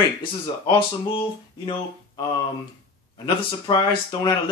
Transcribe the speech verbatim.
Great. This is an awesome move. You know, um, another surprise thrown out a little.